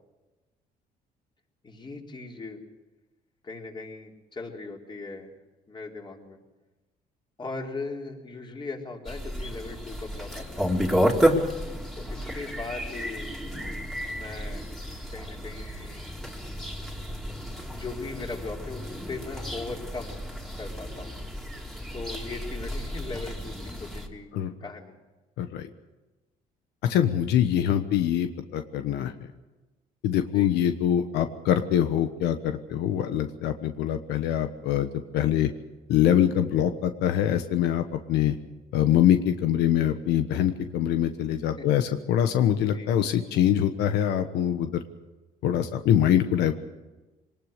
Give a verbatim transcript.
ये चीज़ कहीं न कहीं चल रही होती है मेरे दिमाग में। और यूजुअली ऐसा होता है जब ये लेवल टू का ब्लॉक आता है, Ambigort. तो इसके बाद मैं कहीं न कहीं जो भी मेरा ब्लॉक है उससे मैं ओवरकम कर पाता हूँ। तो ये थी मेरी लेवल टू की छोटी-सी हुँ, कहानी। राइट। अच्छा, मुझे यहाँ पे ये पता करना है कि देखो, जी, ये तो आप करते हो, क्या करते हो वो अलग से आपने बोला। पहले आप अ, जब पहले लेवल का ब्लॉक आता है, ऐसे में आप अपने अ, मम्मी के कमरे में, अपनी बहन के कमरे में चले जाते हो। ऐसा थोड़ा-सा मुझे लगता जी, है उससे चेंज होता है, आप उधर थोड़ा-सा अपने माइंड को डाइव